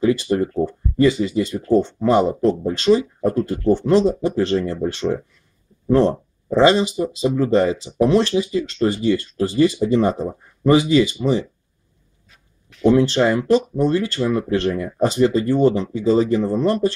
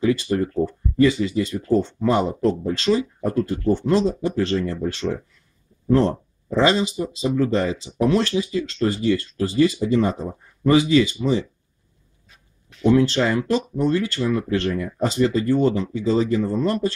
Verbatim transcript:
количество витков. Если здесь витков мало, ток большой, а тут витков много, напряжение большое. Но равенство соблюдается по мощности, что здесь, что здесь одинаково. Но здесь мы уменьшаем ток, но увеличиваем напряжение. А светодиодом и галогеновым лампочкам